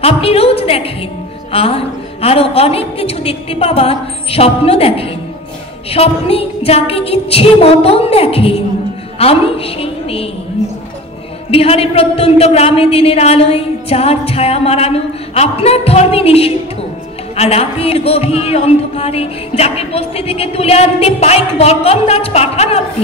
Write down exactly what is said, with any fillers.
আপনি রোজ দেখেন আর আরো অনেক কিছু দেখতে পাবার স্বপ্ন দেখেন। স্বপ্নে যাকে ইচ্ছে মতন দেখেন, আমি সেই মেয়ে। বিহারে প্রত্যন্ত গ্রামে দিনের আলোয় যার ছায়া মারানো আপনার ধর্মে নিষিদ্ধ, আর রাতের গভীর অন্ধকারে যাকে বস্তি থেকে তুলে আনতে পাইক বরকন্দাজ পাঠান আপনি।